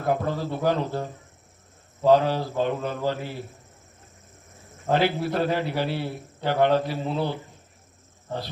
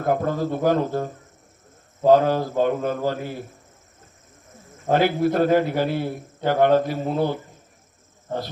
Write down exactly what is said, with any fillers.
कापडाचं दुकान होतं, पारस, बाळू लालवानी, अनेक मित्र त्या ठिकाणी त्या काळातली मुनोत